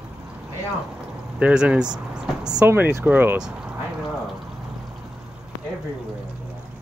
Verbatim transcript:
Damn. There's an, so many squirrels. I know. Everywhere.